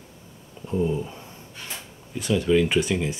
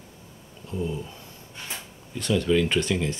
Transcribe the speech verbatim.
Oh, this one is very interesting.